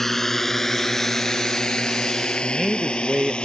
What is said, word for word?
native way